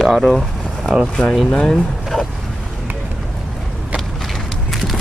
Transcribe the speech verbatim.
Auto out of ninety-nine.